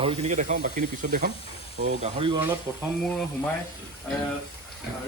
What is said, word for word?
গাহৰিখিনিকে দেখাওঁ, বাকীখিনি পিছত দেখাম। তো গাহৰি গঁৰালত প্ৰথম মোৰ সোমাই